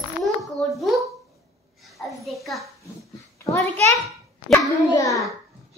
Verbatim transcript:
मुंह खोल मुंह। अब देखा छोड़ के दूंगा।